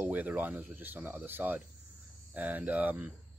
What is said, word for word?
where the rhinos were just on the other side. And um,